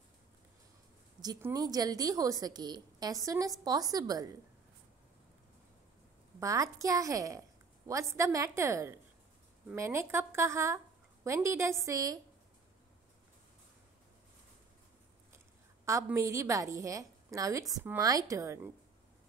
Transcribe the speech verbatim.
जितनी जल्दी हो सके, as soon as possible। बात क्या है? What's the matter? मैंने कब कहा? When did I say? अब मेरी बारी है। Now it's my turn।